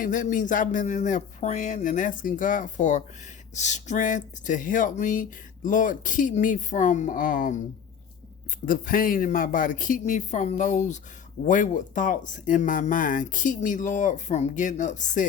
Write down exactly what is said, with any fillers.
That means I've been in there praying and asking God for strength to help me. Lord, keep me from um, the pain in my body. Keep me from those wayward thoughts in my mind. Keep me, Lord, from getting upset.